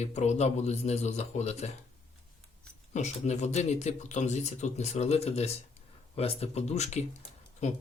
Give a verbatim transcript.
І провода будуть знизу заходити. Ну, щоб не в один йти, потім звідси тут не сверлити десь, вести подушки. Тому